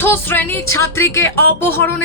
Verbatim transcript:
তথ্য শ্রেণী ছাত্রীকে অপহরণের